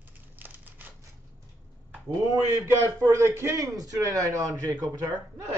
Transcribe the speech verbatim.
We've got for the Kings two ninety-nine on Jay Kopitar. Nice.